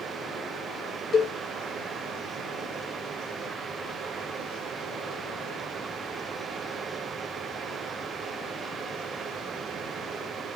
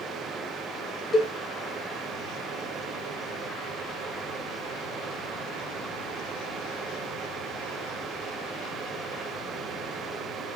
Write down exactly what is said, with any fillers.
(no speech)